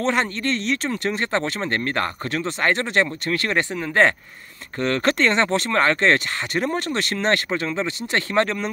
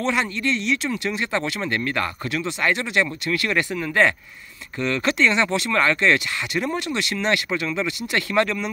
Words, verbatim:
오월 한 일 일, 이 일쯤 정식했다 보시면 됩니다. 그 정도 사이즈로 제가 정식을 했었는데 그 그때 영상 보시면 알 거예요. 자, 저런 물 정도 심나 싶을 정도로 진짜 힘알이 없는